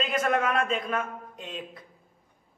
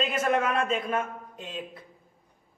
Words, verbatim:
तरीके से लगाना देखना। एक